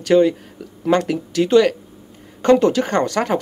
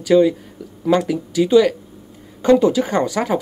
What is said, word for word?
chơi mang tính trí tuệ, không tổ chức khảo sát học